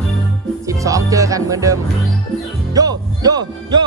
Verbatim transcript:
สิบสองเจอกันเหมือนเดิมโยโยโย